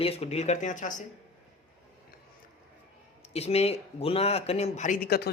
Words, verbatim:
इसको डील करते हैं अच्छा से। इसमें गुना करने में भारी दिक्कत हो